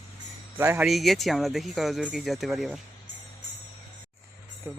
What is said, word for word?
প্রায় হারিয়ে গিয়েছি আমরা, দেখি কত দূর কি যেতে পারি এবার। তো